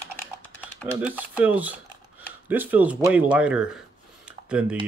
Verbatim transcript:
Now this feels this feels way lighter than the